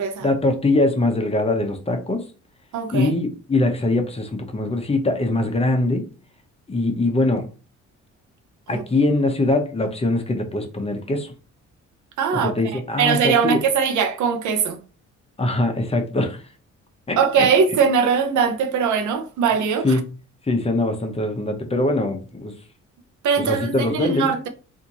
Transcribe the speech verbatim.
La gruesa. tortilla es más delgada de los tacos Ok. y, y la quesadilla pues es un poco más gruesita, es más grande y, y bueno, O- aquí en la ciudad la opción es que le puedes poner queso. O Ah, sea, te ok. dicen, Pero ah, sería una tortilla. quesadilla con queso. Ajá, exacto. Ok, suena redundante, pero bueno, válido. Sí, sí, suena bastante redundante, pero bueno, pues, Pero pues así entonces te en los el venden. norte.